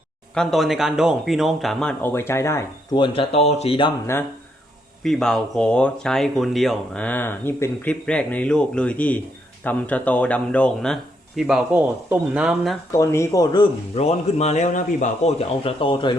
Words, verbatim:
ขั้นตอนในการดองพี่น้องสามารถเอาไปใช้ได้ส่วนสตอสีดำนะพี่บ่าวขอใช้คนเดียวอ่านี่เป็นคลิปแรกในโลกเลยที่ทำสตอดำดองนะพี่บ่าวก็ต้มน้ำนะตอนนี้ก็เริ่มร้อนขึ้นมาแล้วนะพี่บ่าวก็จะเอาสตอใส่